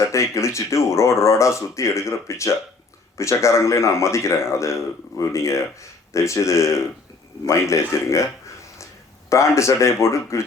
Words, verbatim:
சட்டையை கிழிச்சிட்டு ரோடு ரோடாக சுற்றி எடுக்கிற பிச்சை. பிச்சைக்காரங்களே நான் மதிக்கிறேன், அது நீங்கள் தயவுசெய்து மைண்டில் ஏற்றிடுங்க. பேண்ட்டு சட்டையை போட்டு